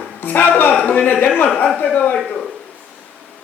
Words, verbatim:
ಶಾಬಾಸ್, ನಿನ್ನ ಜನ್ಮ ಸಾರ್ಥಕವಾಯಿತು.